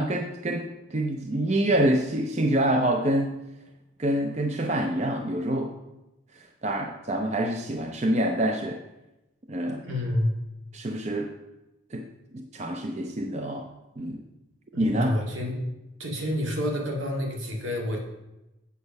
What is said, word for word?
跟跟这音乐的兴兴趣爱好跟跟跟吃饭一样，有时候当然咱们还是喜欢吃面，但是嗯，嗯。时不时呃尝试一些新的哦。嗯，你嗯，我呢？觉这其实你说的刚刚那个几个，我